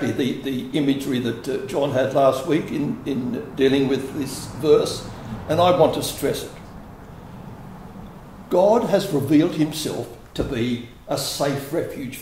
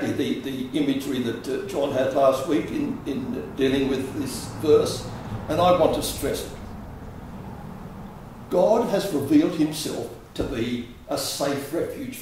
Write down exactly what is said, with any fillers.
The, the imagery that uh, John had last week in, in dealing with this verse, and I want to stress it. God has revealed himself to be a safe refuge